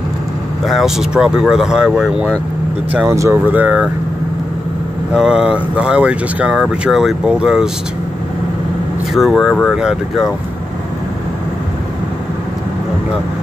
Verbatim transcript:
The house is probably where the highway went. The town's over there. Uh, the highway just kind of arbitrarily bulldozed through wherever it had to go. And, uh,